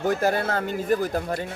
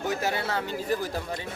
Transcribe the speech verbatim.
বইতারে না, আমি নিজে বইতাম পারি না।